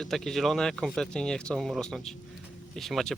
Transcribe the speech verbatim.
Takie zielone kompletnie nie chcą rosnąć. Jeśli macie